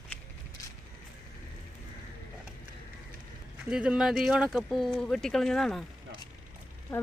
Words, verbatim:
ഇത് മതി ഉണക്കപ്പൂ വെട്ടിക്കളഞ്ഞതാണോ?